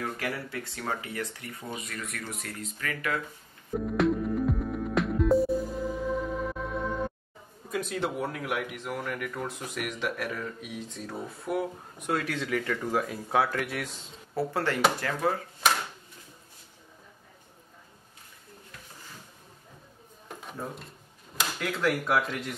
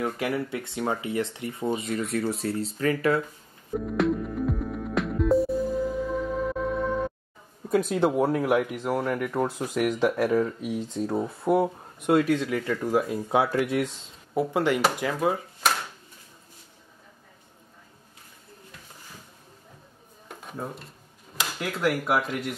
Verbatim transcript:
Canon Pixma T S three four zero zero series printer. You can see the warning light is on, and it also says the error E zero four, so it is related to the ink cartridges. Open the ink chamber. Now take the ink cartridges